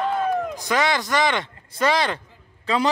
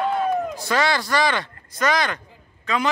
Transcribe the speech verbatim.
sir sir sir Qamar